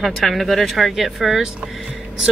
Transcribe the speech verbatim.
I have time to go to Target first.